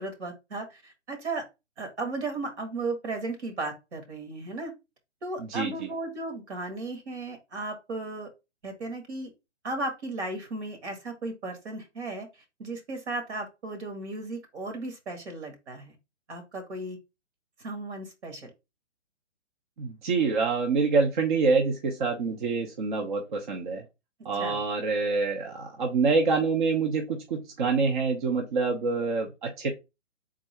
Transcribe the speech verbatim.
खूबसूरत वक़्त था। अच्छा अ, अब जब हम अब प्रेज़ेंट की बात कर रहे हैं, है ना? तो जी, अब जी। वो जो गाने हैं आप कहते हैं ना कि अब आपकी लाइफ़ में ऐसा कोई पर्सन है, जिसके साथ आपको जो म्यूज़िक और भी स्पेशल लगता है? आपका कोई समवन स्पेशल? जी अ, मेरी गर्लफ्रेंड ही है जिसके साथ मुझे सुनना बहुत पसंद है। अच्छा, और अ, अब नए गानों में मुझे कुछ-कुछ गाने हैं जो मतलब अ, अच्छे